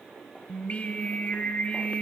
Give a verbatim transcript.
(no speech)